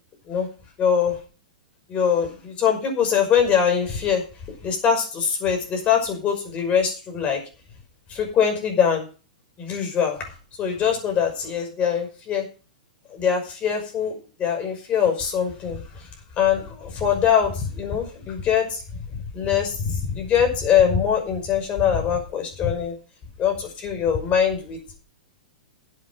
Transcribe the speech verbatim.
you know your your some people say when they are in fear, they start to sweat, they start to go to the restroom like frequently than usual. So you just know that yes, they are in fear, they are fearful, they are in fear of something. And for that, you know you get less, you get um, more intentional about questioning. You want to fill your mind with